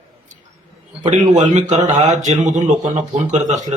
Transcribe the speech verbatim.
पाटील, वाल्मिक कराड हा जेलमधून लोकांना फोन करत असल्याचं